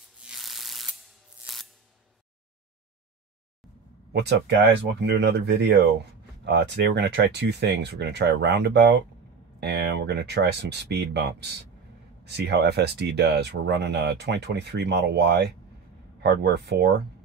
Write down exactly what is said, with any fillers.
What's up, guys? Welcome to another video. Uh, today we're going to try two things. We're going to try a roundabout and we're going to try some speed bumps. See how F S D does. We're running a twenty twenty-three Model Y, hardware four.